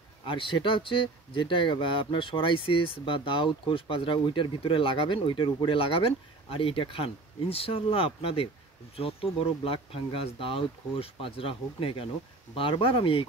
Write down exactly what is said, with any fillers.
আর সেটা হচ্ছে যেটা আপনার সরাইসিস বা দাউদ খোস পাজরা ওইটার ভিতরে লাগাবেন, ওইটার উপরে লাগাবেন আর এইটা খান, ইনশাল্লাহ আপনাদের যত বড় ব্ল্যাক ফাঙ্গাস দাউদ খোস পাজরা হোক না কেন, বারবার আমি এই